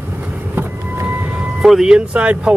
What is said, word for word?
For the inside power